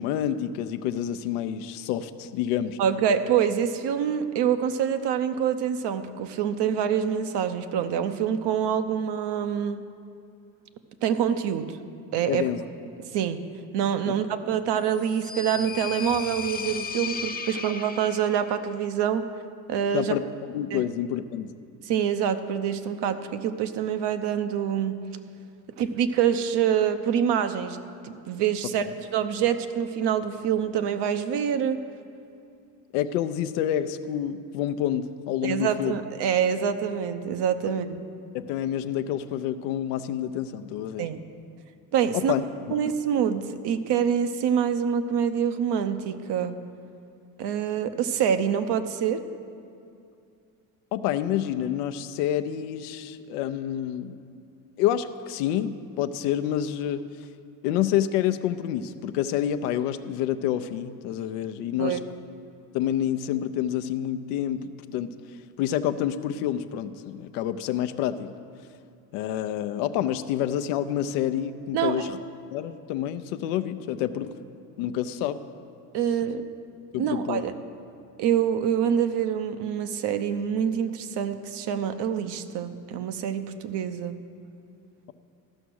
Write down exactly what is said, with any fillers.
românticas e coisas assim mais soft, digamos. Ok, pois, esse filme eu aconselho a estarem com atenção, porque o filme tem várias mensagens. Pronto, é um filme com alguma... tem conteúdo. É, é é... Sim, não, não dá para estar ali, se calhar, no telemóvel e ver o filme, porque depois quando voltas a olhar para a televisão... Uh, dá já... para alguma coisa importante. Sim, exato, perdeste um bocado, porque aquilo depois também vai dando, tipo, dicas uh, por imagens. Vês certos objetos que no final do filme também vais ver. É aqueles easter eggs que vão pondo ao longo Exato, do filme. É, exatamente, exatamente. Então é mesmo daqueles para ver com o máximo de atenção, estou a ver. Sim. Bem, se não estão nesse mood e querem assim mais uma comédia romântica, uh, a série não pode ser? Opa, imagina, nós séries... Hum, eu acho que sim, pode ser, mas... Uh, eu não sei se quero esse compromisso, porque a série, epá, eu gosto de ver até ao fim, estás a ver? E nós Oi. também nem sempre temos assim muito tempo, portanto, por isso é que optamos por filmes, pronto, acaba por ser mais prático. Uh, opa, mas se tiveres assim alguma série que me queiras recomendar, também sou todo ouvidos, até porque nunca se sabe. Uh, não, olha, eu, eu ando a ver uma série muito interessante que se chama A Lista, é uma série portuguesa.